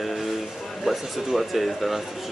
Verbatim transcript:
Właśnie sytuacja jest dla nas